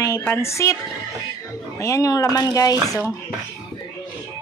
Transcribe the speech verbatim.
May pansit. Ayan yung laman guys. So